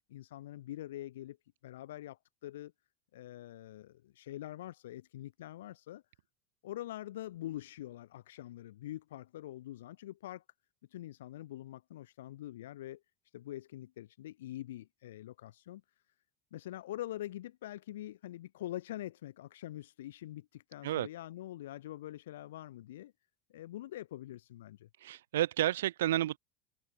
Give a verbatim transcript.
insanların bir araya gelip beraber yaptıkları, eee, şeyler varsa, etkinlikler varsa oralarda buluşuyorlar akşamları büyük parklar olduğu zaman. Çünkü park bütün insanların bulunmaktan hoşlandığı bir yer ve, işte, bu etkinlikler için de iyi bir, eee, lokasyon. Mesela oralara gidip belki bir, hani, bir kolaçan etmek akşamüstü işin bittikten sonra, Evet. "Ya, ne oluyor, acaba böyle şeyler var mı?" diye, eee, bunu da yapabilirsin bence. Evet, gerçekten, hani, bu